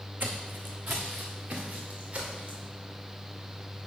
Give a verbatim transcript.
(no speech)